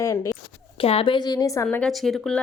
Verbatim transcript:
అండి. క్యాబేజీని సన్నగా చీరుకుల్లా